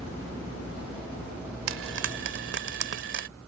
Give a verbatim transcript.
(no speech)